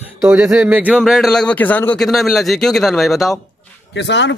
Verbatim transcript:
तो जैसे maximum rate लगभग किसान को कितना मिलना चाहिए, क्यों किसान भाई बताओ? किसान